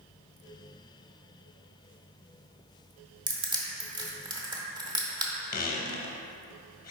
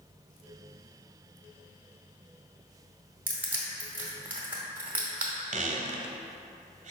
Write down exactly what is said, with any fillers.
(no speech)